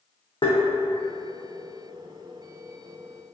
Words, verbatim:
(no speech)